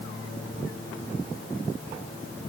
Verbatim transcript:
(no speech)